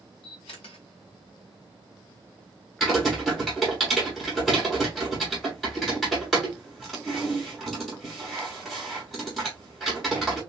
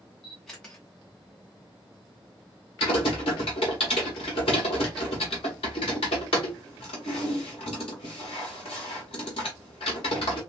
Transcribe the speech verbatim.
(no speech)